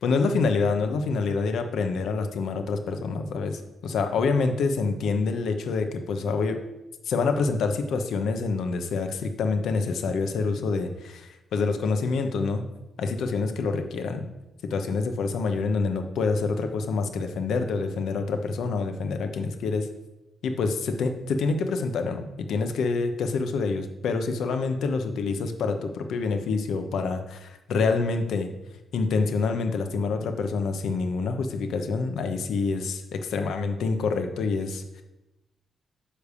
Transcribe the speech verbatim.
Pues no es la finalidad, no es la finalidad de ir a aprender a lastimar a otras personas, ¿sabes? O sea, obviamente se entiende el hecho de que, pues, obvio, se van a presentar situaciones en donde sea estrictamente necesario hacer uso de, pues, de los conocimientos, ¿no? Hay situaciones que lo requieran, situaciones de fuerza mayor en donde no puedes hacer otra cosa más que defenderte o defender a otra persona o defender a quienes quieres. Y pues se te, se tiene que presentar, ¿no? Y tienes que, que hacer uso de ellos. Pero si solamente los utilizas para tu propio beneficio o para realmente, intencionalmente lastimar a otra persona sin ninguna justificación, ahí sí es extremadamente incorrecto y es